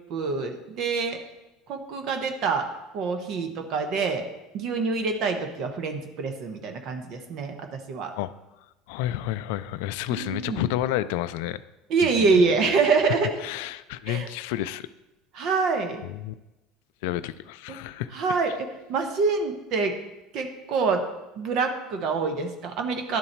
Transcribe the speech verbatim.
プで、コクが出たコーヒーとかで、牛乳入れたいときはフレンチプレスみたいな感じですね、私は。あ、はいはいはいはい。え、すごいですね。めっちゃこだわられてますね。いえいえいえ。フレンチプレス。はい。調べときます。はい。え、マシーンって結構ブラックが多いですか？アメリカ